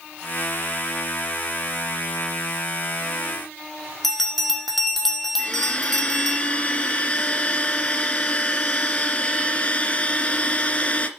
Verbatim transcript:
(no speech)